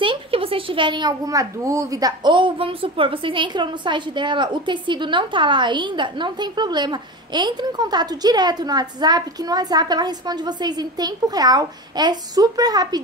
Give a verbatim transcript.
Sempre que vocês tiverem alguma dúvida, ou vamos supor, vocês entram no site dela, o tecido não tá lá ainda, não tem problema. Entre em contato direto no WhatsApp, que no WhatsApp ela responde vocês em tempo real, é super rapidinho.